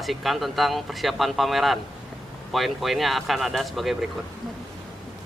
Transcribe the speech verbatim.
Tentang persiapan pameran, poin-poinnya akan ada sebagai berikut.